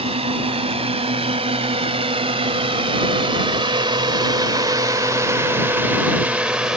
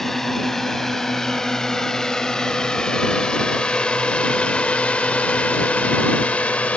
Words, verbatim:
(no speech)